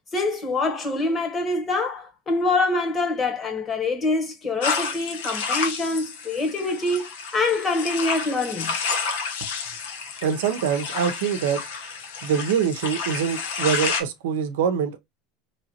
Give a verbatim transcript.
Since what truly matters is the environmental that encourages curiosity, compassion, creativity, and continuous learning. And sometimes I feel that the real issue isn't whether a school is government